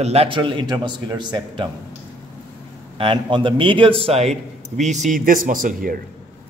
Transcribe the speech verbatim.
the lateral intermuscular septum. And on the medial side, we see this muscle here.